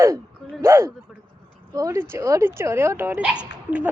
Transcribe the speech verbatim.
ஓடிச்சு ஓடிச்சு ஒரே ஓட்டம் ஓடிச்சு.